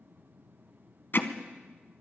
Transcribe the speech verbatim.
(no speech)